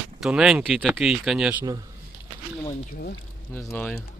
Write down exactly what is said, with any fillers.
Тоненький такий, звісно. Нема нічого, так? Не знаю.